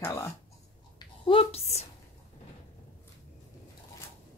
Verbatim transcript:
color. Whoops.